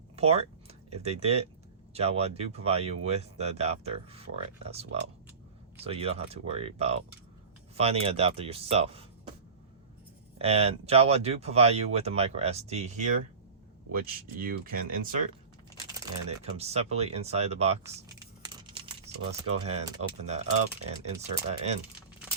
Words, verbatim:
port. If they did, Jawai do provide you with the adapter for it as well, so you don't have to worry about finding an adapter yourself. And Jawai do provide you with a micro S D here, which you can insert, and it comes separately inside the box. So let's go ahead and open that up and insert that in.